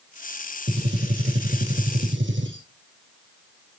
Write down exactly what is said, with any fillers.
(no speech)